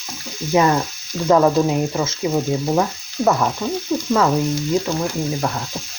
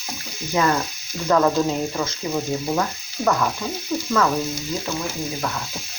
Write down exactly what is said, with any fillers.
Я додала до неї трошки води, була багато, ну тут мало її, тому і не багато.